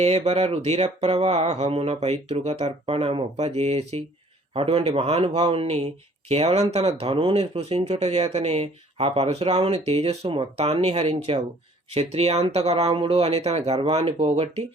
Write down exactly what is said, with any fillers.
ఏబర రుధిర ప్రవాహమున పైతృక తర్పణముపజేసి, అటువంటి మహానుభావుణ్ణి కేవలం తన ధనువుని స్పృశించుట చేతనే ఆ పరశురాముని తేజస్సు మొత్తాన్ని హరించావు. క్షత్రియాంతక రాముడు అని తన గర్వాన్ని పోగొట్టి